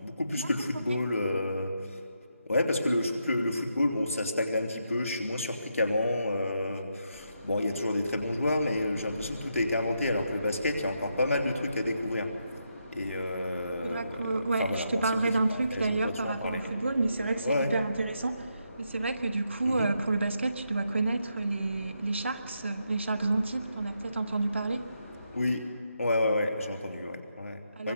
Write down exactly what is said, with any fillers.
Beaucoup plus que le football. euh, Ouais, parce que le, je trouve que le, le football, bon, ça stagne un petit peu. Je suis moins surpris qu'avant. euh, Bon, il y a toujours des très bons joueurs, mais euh, j'ai l'impression que tout a été inventé, alors que le basket, il y a encore pas mal de trucs à découvrir. Et C'est euh, vrai que, ouais, enfin je voilà, te bon, c'est parlerai d'un truc l'occasion d'ailleurs par pourra-tu en rapport au parler. football, mais c'est vrai que c'est Ouais. hyper intéressant. Mais c'est vrai que du coup, euh, Mhm. pour le basket, tu dois connaître les, les Sharks, les Sharks Antibes, tu en as peut-être entendu parler. Oui, ouais, ouais, ouais, j'ai entendu, ouais. Ouais. Alors,